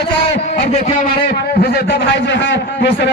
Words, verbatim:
और देखिए हमारे विजेता भाई जो है